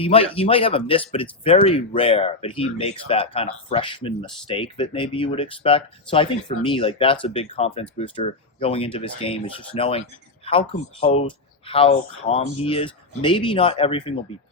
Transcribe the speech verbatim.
He might yeah. he might have a miss, but it's very rare that he makes that kind of freshman mistake that maybe you would expect. So I think for me, like that's a big confidence booster going into this game, is just knowing how composed, how calm he is. Maybe not everything will be